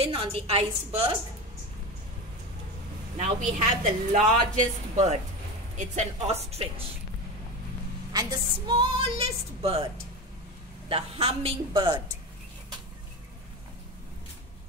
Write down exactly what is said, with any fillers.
on the iceberg. Now we have the largest bird. It's an ostrich. And the smallest bird, the hummingbird.